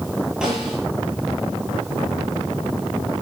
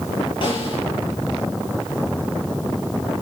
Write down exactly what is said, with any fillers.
(no speech)